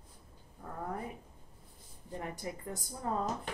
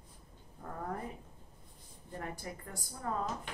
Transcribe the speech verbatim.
All right, then I take this one off.